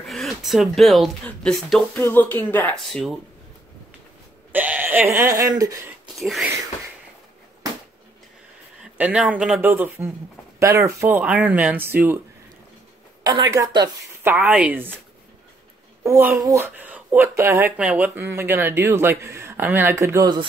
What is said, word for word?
to build this dopey looking bat suit. And and now I'm gonna build a better full Iron Man suit. And I got the thighs. What, what, what the heck, man? What am I gonna do? Like, I mean, I could go as a